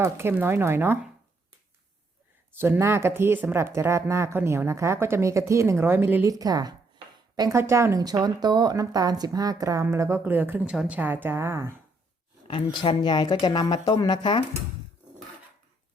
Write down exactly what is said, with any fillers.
ก็เข้มน้อยหน่อยเนาะส่วนหน้ากะทิสำหรับจะราดหน้าข้าวเหนียวนะคะก็จะมีกะทิหนึ่งร้อยมิลลิลิตรค่ะแป้งข้าวเจ้าหนึ่งช้อนโต๊ะน้ำตาลสิบห้ากรัมแล้วก็เกลือครึ่งช้อนชาจ้าอัญชันยายก็จะนำมาต้มนะคะ